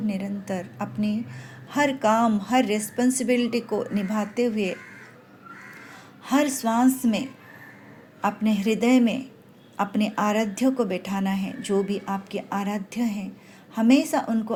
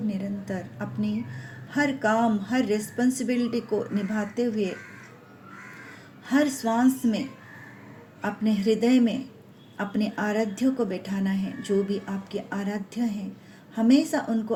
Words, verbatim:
निरंतर अपनी हर काम, हर रिस्पॉन्सिबिलिटी को निभाते हुए हर श्वास में अपने हृदय में अपने आराध्य को बैठाना है। जो भी आपके आराध्य हैं, हमेशा उनको